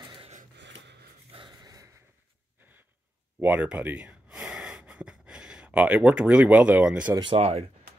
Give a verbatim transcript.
Water putty. uh, it worked really well, though, on this other side.